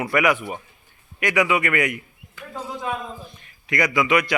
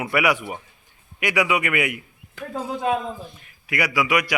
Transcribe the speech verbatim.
ਹੁਣ ਪਹਿਲਾ ਸੂਆ ਇਹ ਦੰਦੋਂ ਕਿਵੇਂ ਆ ਜੀ? ਇਹ ਦੰਦੋਂ ਚਾਰ ਦੰਦ ਆ ਜੀ। ਠੀਕ ਹੈ, ਦੰਦੋਂ ਚਾਰ